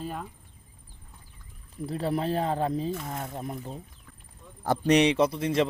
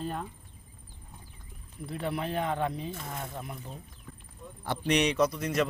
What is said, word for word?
মাইয়া দুইটা মাইয়া আর আমি আর আমার বউ। আপনি কতদিন যাবত